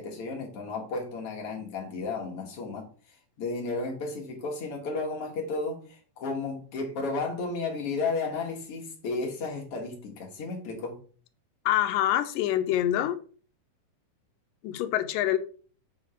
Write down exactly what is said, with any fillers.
te soy honesto, no apuesto una gran cantidad, una suma de dinero en específico, sino que lo hago más que todo como que probando mi habilidad de análisis de esas estadísticas. ¿Sí me explico? Ajá, sí, entiendo. Súper chévere.